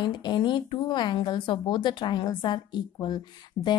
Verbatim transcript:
Any two angles of both the triangles are equal, then